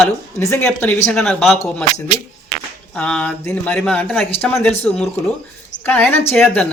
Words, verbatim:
నిజంగా చెప్తాను, ఈ విషయంగా నాకు బాగా కోపం వచ్చింది. దీన్ని మరి అంటే నాకు ఇష్టమని తెలుసు మురుకులు, కానీ అయినా చేయొద్దన్న.